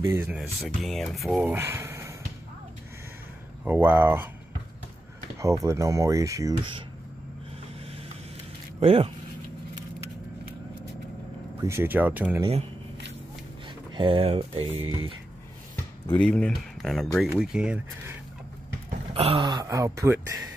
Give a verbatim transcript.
business again for a while. Hopefully no more issues. But yeah, appreciate y'all tuning in. Have a good evening and a great weekend. Uh, I'll put